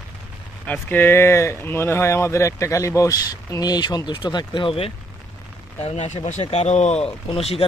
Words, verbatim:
আজকে মনে হয় আমাদের একটা কালীবাউস নিয়েই সন্তুষ্ট থাকতে হবে, কারণ আশেপাশে কারো কোনো শিকার